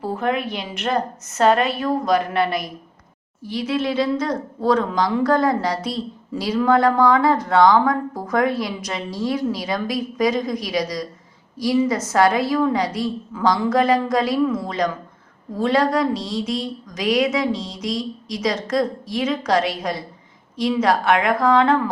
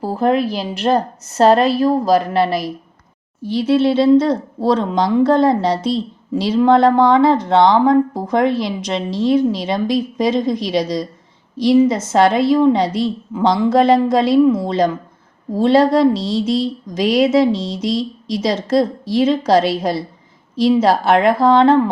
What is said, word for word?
புகழ் என்ற சரயு வர்ணனை. இதிலிருந்து ஒரு மங்கள நதி நிர்மலமான ராமன் புகழ் என்ற நீர் நிரம்பி பெருகுகிறது. இந்த சரயு நதி மங்களங்களின் மூலம். உலக நீதி, வேத நீதி, இதற்கு இரு கரைகள். இந்த அழகான